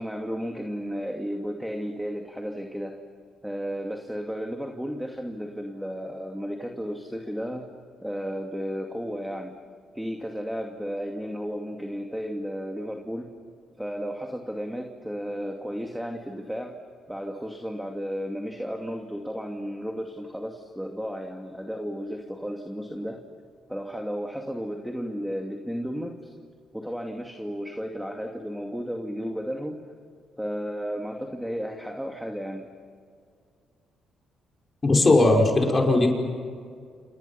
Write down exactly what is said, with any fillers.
هم يعملوا ممكن يبقوا تاني تالت حاجة زي كده. آه، بس ب- ليفربول دخل في الميركاتو الصيفي ده آه، بقوة يعني. في كذا لاعب قايلين إن هو ممكن ينتقل ليفربول، فلو حصل تدعيمات آه، كويسة يعني في الدفاع، بعد خصوصا بعد ما مشي أرنولد، وطبعا روبرتسون خلاص ضاع يعني أداؤه زفت خالص الموسم ده. فلو ح- لو حصل وبدلوا الاتنين دول، وطبعا يمشوا شوية العاهات اللي موجودة ويجيبوا بدلهم، فما أعتقد هي- هيحققوا حاجة يعني. بص، هو مشكله ارنولد دي